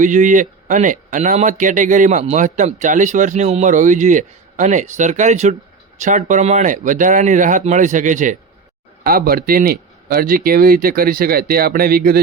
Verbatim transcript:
હોવી જોઈએ અને અનામત કેટેગરીમાં મહત્તમ ચાલીસ વર્ષની ઉંમર હોવી જોઈએ અને સરકારી છૂટછાટ પ્રમાણે વધારાની રાહત મળી શકે છે। આ ભરતીની અરજી કેવી રીતે કરી શકાય તે આપણે વિગતે